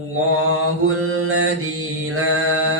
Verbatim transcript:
Allahul ladzi la